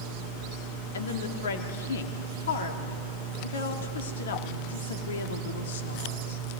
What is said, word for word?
And then this bright pink heart, they're all twisted up, like we have a little star.